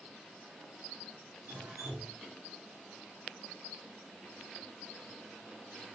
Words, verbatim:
(no speech)